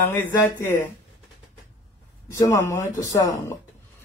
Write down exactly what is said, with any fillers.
Exactly. Some amount to sound.